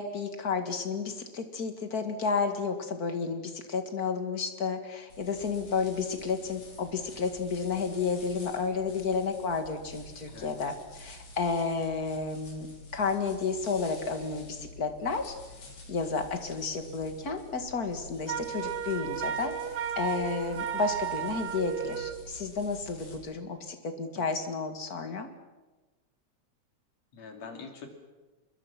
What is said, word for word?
Bir kardeşinin bisikletiydi de mi geldi yoksa, böyle, yeni bisiklet mi alınmıştı ya da senin, böyle, bisikletin, o bisikletin birine hediye edildi mi? Öyle de bir gelenek vardır çünkü Türkiye'de. Emm, karne hediyesi olarak alınır bisikletler yaza açılış yapılırken ve sonrasında, işte, çocuk büyüyünce de, eee, başka birine hediye edilir. Sizde nasıldı bu durum? O bisikletin hikâyesi ne oldu sonra? Eee, ben ilk ço